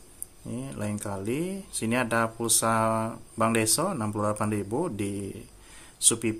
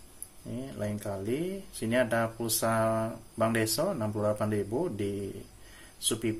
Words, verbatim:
Ini lain kali. Sini ada pulsa Bank Deso enam puluh delapan ribu di Shopee